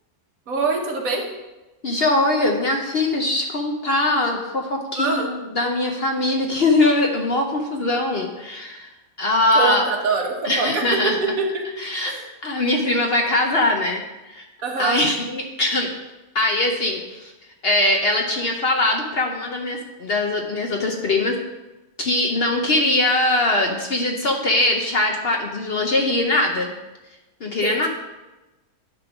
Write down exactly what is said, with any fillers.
Oi, tudo bem? Joia, minha filha, deixa eu te contar fofoquinha Ah, da minha família, que deu mó confusão. conta, A, adoro fofoca. a minha prima vai casar, né? Aham. Aí, aí assim, é, ela tinha falado pra uma das minhas, das minhas outras primas que não queria despedida de solteiro, chá de, pa- de lingerie, nada. Não queria Sim. nada.